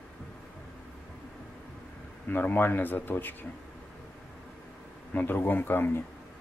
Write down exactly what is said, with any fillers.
нормальной заточки на другом камне.